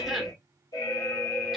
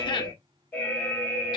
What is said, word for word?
pen